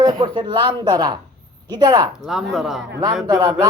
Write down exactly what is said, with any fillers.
করছে লাম দ্বারা, কি দ্বারা? লাম দ্বারা, লাম দ্বারা।